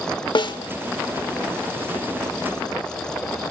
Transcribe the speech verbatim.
(no speech)